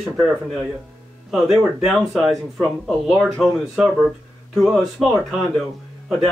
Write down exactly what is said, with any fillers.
paraphernalia. Uh, they were downsizing from a large home in the suburbs to a smaller condo uh, down